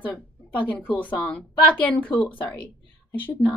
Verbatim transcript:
It's a fucking cool song. Fucking cool. Sorry. I should not.